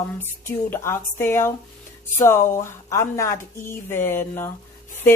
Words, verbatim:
um, stewed oxtail. So I'm not even